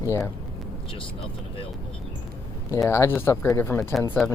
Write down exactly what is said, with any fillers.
Yeah. Just nothing available. Yeah, I just upgraded from a ten seventy